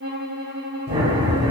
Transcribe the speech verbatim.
(no speech)